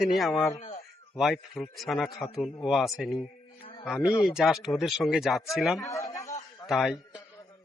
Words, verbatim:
আসেনি, আমার ওয়াইফ রূপসানা খাতুন ও আসেনি, আমি জাস্ট ওদের সঙ্গে যাচ্ছিলাম, তাই